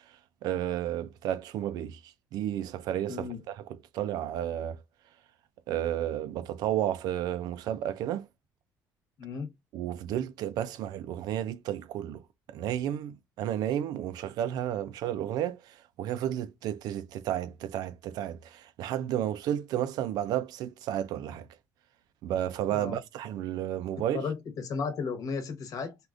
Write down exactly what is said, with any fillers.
آه، بتاعت سوما باي. دي سفرية مم. سافرتها، كنت طالع آه، آه، بتطوع في مسابقة كده. مم. وفضلت بسمع الأغنية دي الطريق كله، نايم أنا نايم ومشغلها، مشغل الأغنية، وهي فضلت تت- تتعاد تتعاد تتعاد لحد ما وصلت مثلا بعدها بست ساعات ولا حاجة. ب- اه، فبفتح الموبايل. اتفرجت، انت سمعت الاغنيه ست ساعات؟